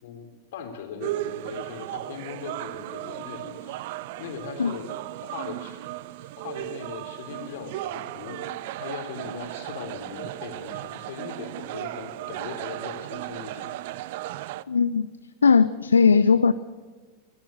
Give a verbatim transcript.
嗯，半折的那种，它偏光的那种折页，那个它是画的画的那个时间比较长，它要求你要四到五年的配合，所以那个感觉比较慢。嗯，那所以如果